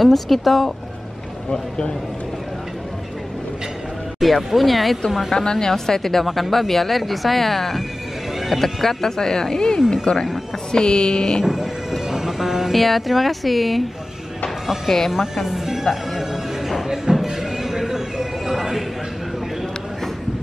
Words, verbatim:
Mosquito. Dia punya itu makanannya. Saya tidak makan babi, alergi saya. Kata-kata saya, ih mie goreng, makasih. Makan. Iya, terima kasih. Oke, makan tak ya.